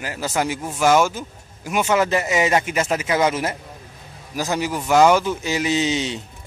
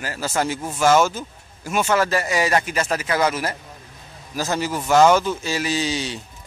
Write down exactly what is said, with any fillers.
Né? Nosso amigo Valdo, vamos falar de, é, daqui da cidade de Caruaru, né? Nosso amigo Valdo, ele